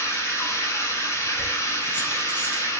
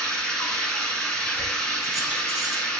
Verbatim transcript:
(no speech)